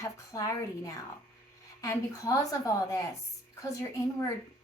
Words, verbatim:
have clarity now. And because of all this, because your inward